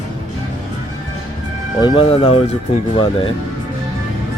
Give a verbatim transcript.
얼마나 나올지 궁금하네.